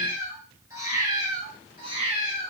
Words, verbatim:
(no speech)